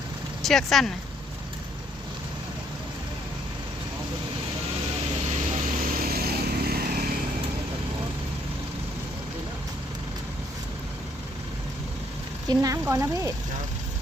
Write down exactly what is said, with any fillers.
เชือกสั้นนะกินน้ำก่อนนะพี่